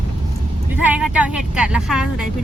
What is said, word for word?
อยู่ไทยเขาเจ้าเฮ็ดกันราคาเท่าใดพี่